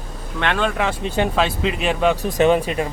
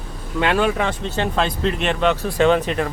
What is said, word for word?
manual transmission, five speed gear box, seven seater